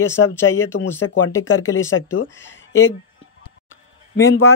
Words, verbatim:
ये सब चाहिए तो मुझसे कांटेक्ट करके ले सकते हो। एक मेन बात